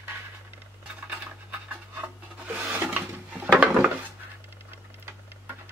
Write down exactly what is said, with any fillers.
(no speech)